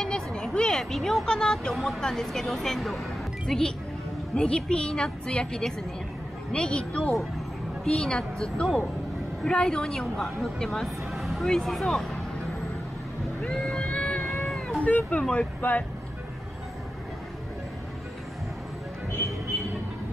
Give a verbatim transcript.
ですね。笛微妙かなって思ったんですけど、鮮度。次、ネギピーナッツ焼きですね。ネギとピーナッツとフライドオニオンが乗ってます。美味しそう。うーん、スープもいっぱい。